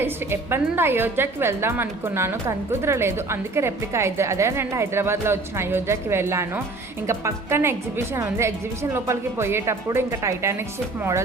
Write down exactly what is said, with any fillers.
ఎప్పుడన్నా అయోధ్యకి వెళ్దాం అనుకున్నాను కానీ కుదరలేదు. అందుకే రెప్లికా హైదరా అదే రెండు హైదరాబాద్లో వచ్చిన అయోధ్యకి వెళ్ళాను. ఇంకా పక్కన ఎగ్జిబిషన్ ఉంది. ఎగ్జిబిషన్ లోపలికి పోయేటప్పుడు ఇంకా టైటానిక్ షిప్ మోడల్